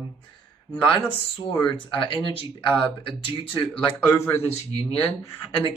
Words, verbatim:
Nine of Swords uh, energy uh, due to like over this union, and